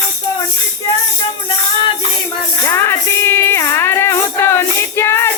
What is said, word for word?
નિત્ય જમુના જી મનાતી હારે હું તો નિત્ય